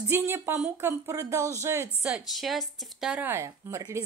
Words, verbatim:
Хождение по мукам продолжается. Часть вторая. Морализация.